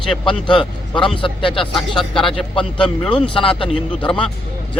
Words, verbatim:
चे पंथ परमसत्याच्या साक्षात्काराचे पंथ मिळून सनातन हिंदू धर्म